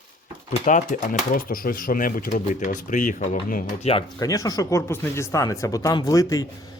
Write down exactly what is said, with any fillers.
питати, а не просто щось що-небудь робити. Ось приїхало. Ну, от як? Звісно, що корпус не дістанеться, бо там влитий